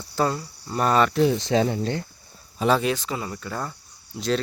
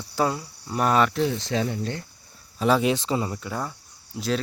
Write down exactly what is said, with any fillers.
మొత్తం మా RT San అండి. అలాగే వేసుకున్నాం ఇక్కడ జరి